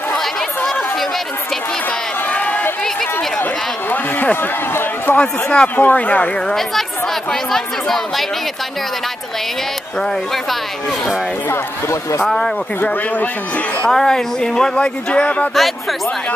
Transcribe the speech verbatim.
Well, I mean, it's a little humid and sticky, but we, we can get over that. As long as it's not pouring out here, right? As long as it's not pouring. As long as there's no lightning and thunder, they're not delaying it. Right. We're fine. Right. Good luck the rest of the day. All right. Well, congratulations. All right. And what leg did you have out there? I had first leg.